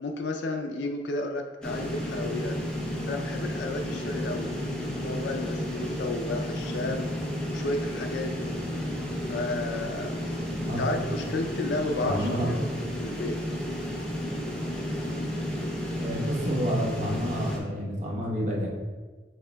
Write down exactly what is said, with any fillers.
ممكن مثلًا ييجوا كده يقولوا لك تعالَ نجيب حلويات، فأنا باحب الحلويات الشرقي أوي، اللي هو بقى البسبوسة وبلح الشام وشوية الحاجات دي. ف أنت عارف مشكلتي اللي أنا ما باعرفش أعملهم في البيت. بُص هو طعمها يعني طعمها بيبقى جميل.